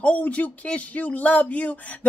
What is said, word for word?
hold you, kiss you, love you. The